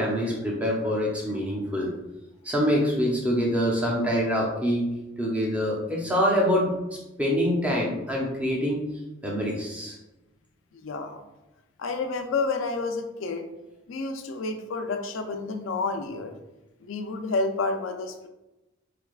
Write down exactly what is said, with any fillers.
Families prepare for its meaningful. Some make sweets together, some tie Rakhi together. It's all about spending time and creating memories. Yeah. I remember when I was a kid, we used to wait for Raksha Bandhan all year. We would help our mothers